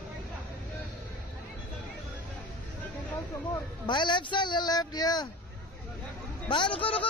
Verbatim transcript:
भाई left side left ये भाई रुको रुको